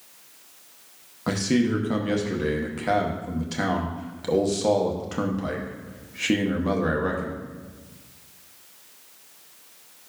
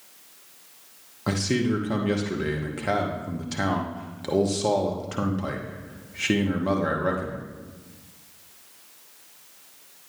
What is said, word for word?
I seed her come yesterday in a cab from the town to Old Saul at the turnpike. She and her mother, I reckon.